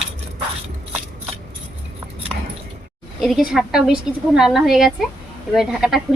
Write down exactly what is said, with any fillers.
এদিকে শাকটাও বেশ কিছুক্ষণ রান্না হয়ে গেছে, এবার ঢাকাটা খুলে